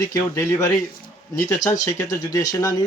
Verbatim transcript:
যদি কেউ ডেলিভারি নিতে চান সেক্ষেত্রে যদি এসে না নিয়ে